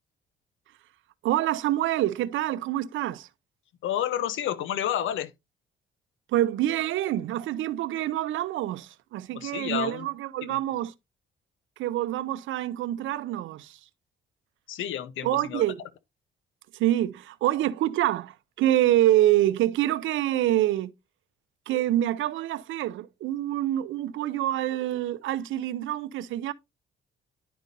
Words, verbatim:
Hola Samuel, ¿qué tal? ¿Cómo estás? Hola Rocío, ¿cómo le va? Vale. Pues bien, hace tiempo que no hablamos, así Pues sí, que me ya un alegro que tiempo. volvamos, que volvamos a encontrarnos. Sí, ya un tiempo sin hablar. Oye, sí, oye, escucha, que, que quiero que, que me acabo de hacer un, un pollo al, al chilindrón que se llama